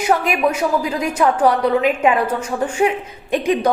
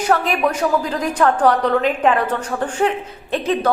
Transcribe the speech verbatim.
সঙ্গে বৈষম্য বিরোধী ছাত্র আন্দোলনের তেরো জন সদস্যের একটি